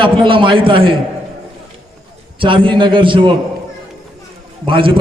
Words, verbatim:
आपल्याला माहित आहे चारही नगरसेवक भाजप